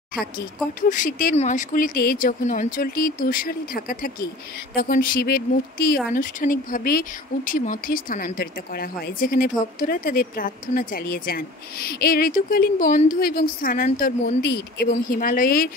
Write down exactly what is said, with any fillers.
থাকে। কঠোর শীতের মাসগুলিতে যখন অঞ্চলটি তুষারে ঢাকা থাকে তখন শিবের মূর্তি আনুষ্ঠানিকভাবে উঠি মঠে স্থানান্তরিত করা হয়, যেখানে ভক্তরা তাদের প্রার্থনা চালিয়ে যান। এই ঋতুকালীন বন্ধ এবং স্থানান্তর মন্দির এবং হিমালয়ের